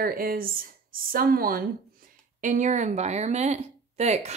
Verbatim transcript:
there is someone in your environment that